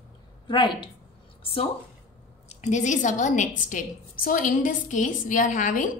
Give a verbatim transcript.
right? So this is our next step. So in this case we are having